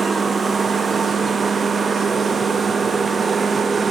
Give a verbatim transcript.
(no speech)